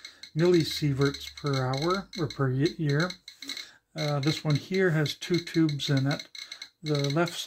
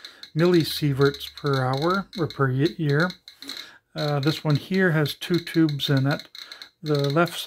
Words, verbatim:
millisieverts per hour or per year. Uh, this one here has two tubes in it. The left